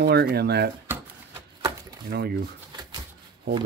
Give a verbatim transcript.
similar in that, you know, you